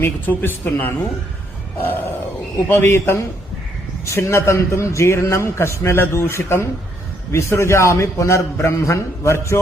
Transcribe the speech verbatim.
మీకు చూపిస్తున్నాను. ఉపవీతం ఛిన్నతంతుం జీర్ణం కష్మెల దూషితం విసృజామి పునర్బ్రహ్మన్ వర్చో